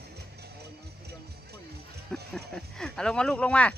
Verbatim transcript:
เอาลงมาลูกลงมา